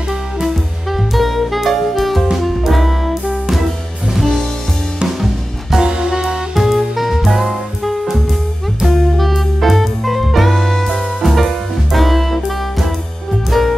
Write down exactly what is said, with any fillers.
(no speech)